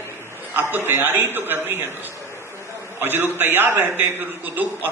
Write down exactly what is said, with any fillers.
आपको तैयारी तो करनी है दोस्तों, और जो लोग तैयार रहते हैं फिर उनको दुख